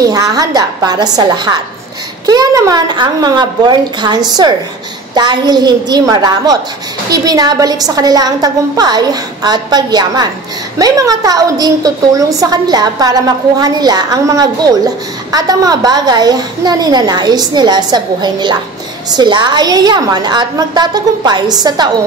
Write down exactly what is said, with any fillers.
ihahanda para sa lahat. Kaya naman ang mga born Cancer, dahil hindi maramot, ibinabalik sa kanila ang tagumpay at pagyaman. May mga tao ding tutulong sa kanila para makuha nila ang mga goal at ang mga bagay na ninanais nila sa buhay nila. Sila ay yayaman at magtatagumpay sa taong